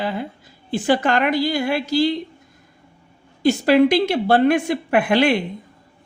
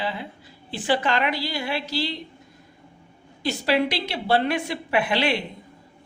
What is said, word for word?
है। इसका कारण ये है कि इस पेंटिंग के बनने से पहले